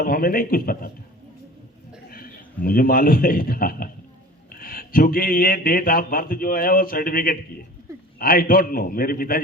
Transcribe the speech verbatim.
हमें नहीं कुछ पता था, मुझे मालूम नहीं था, क्योंकि ये डेट ऑफ बर्थ जो है वो सर्टिफिकेट की है। आई डोंट नो, मेरे पिताजी